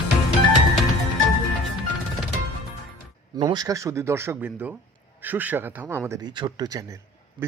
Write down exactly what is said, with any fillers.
নমস্কার সুধী দর্শকবৃন্দ, সুস্বাগতম আমাদের এই ছোট্ট চ্যানেল